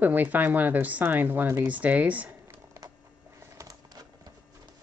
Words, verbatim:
hoping we find one of those signed one of these days.